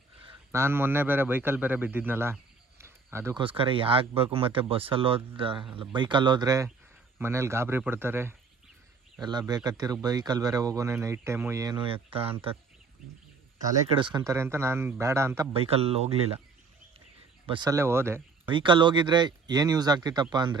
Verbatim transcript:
ನಾನು ಮೊನ್ನೆ ಬೇರೆ ಬೈಕಲ್ಲಿ ಬೇರೆ ಬಿದ್ದಿದ್ನಲ್ಲ, ಅದಕ್ಕೋಸ್ಕರ ಯಾಕೆ ಬೇಕು ಮತ್ತು ಬಸ್ಸಲ್ಲಿ ಹೋದ ಅಲ್ಲ ಬೈಕಲ್ಲಿ ಹೋದರೆ ಮನೇಲಿ ಗಾಬರಿ ಪಡ್ತಾರೆ ಎಲ್ಲ. ಬೇಕಾಗ್ತಿರೋ ಬೈಕಲ್ಲಿ ಬೇರೆ ಹೋಗೋನೆ ನೈಟ್ ಟೈಮು ಏನು ಎತ್ತ ಅಂತ ತಲೆ ಕೆಡಿಸ್ಕೊತಾರೆ ಅಂತ ನಾನು ಬೇಡ ಅಂತ ಬೈಕಲ್ಲಿ ಹೋಗಲಿಲ್ಲ, ಬಸ್ಸಲ್ಲೇ ಹೋದೆ. ಬೈಕಲ್ಲಿ ಹೋಗಿದ್ರೆ ಏನು ಯೂಸ್ ಆಗ್ತಿತ್ತಪ್ಪ ಅಂದರೆ